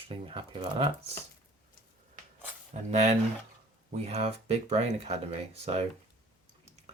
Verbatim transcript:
feeling happy about that. And then we have Big Brain Academy. So